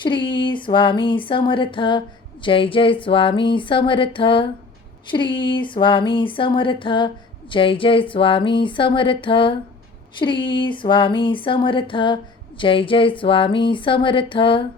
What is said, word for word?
Shri Swami Samarth. Jai Jai Swami Samarth. Shri Swami Samarth. Jai Jai Swami Samarth. Shri Swami Samarth. Jai Jai Swami Samarth.